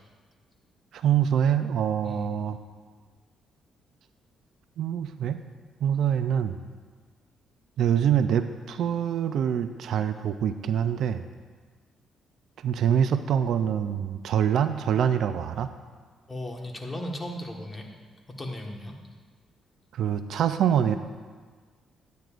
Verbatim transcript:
평소에, 어, 평소에? 평소에는, 근데 요즘에 넷플을 잘 보고 있긴 한데, 좀 재밌었던 거는 전란? 전란이라고 알아? 어, 아니, 전라는 처음 들어보네. 어떤 내용이야? 그 차승원이